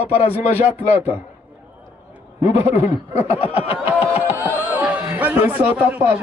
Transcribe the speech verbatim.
Para as Rimas de Atlanta. E o barulho. O pessoal tá pavor.